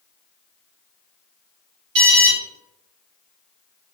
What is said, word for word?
(no speech)